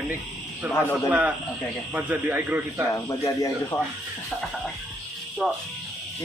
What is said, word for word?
Ini termasuklah okay, okay. Bajadi Agro kita. Ya, Bajadi Agro. So